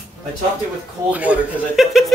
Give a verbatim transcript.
I chopped it with cold water because I thought